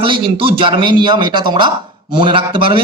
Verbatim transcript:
কিন্তু জার্মেনিয়াম, এটা তোমরা মনে রাখতে পারবে।